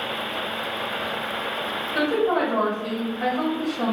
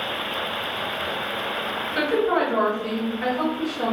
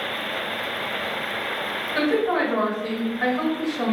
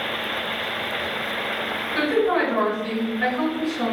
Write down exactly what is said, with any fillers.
Goodbye, Dorothy. I hope we shall